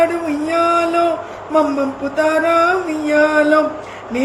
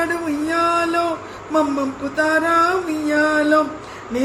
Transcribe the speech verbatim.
ఉయ్యాలో మమ్మంపుతారా ఉయ్యాలో